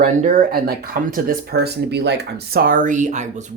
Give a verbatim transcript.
surrender and like come to this person and be like, I'm sorry, I was